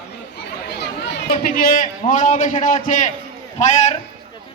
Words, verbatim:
যে মহড়া হবে সেটা হচ্ছে ফায়ার